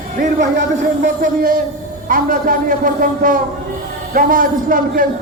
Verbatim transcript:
নির্বাহী আদেশের মধ্য দিয়ে আমরা জানিয়ে পর্যন্ত জামায়াত ইসলামকে